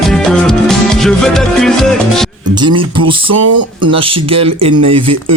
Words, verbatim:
Je veux t'accuser. dix mille pour cent na Shigel et Naive